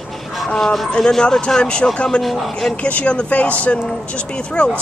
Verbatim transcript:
Um, and then other times she'll come and, and kiss you on the face and just be thrilled.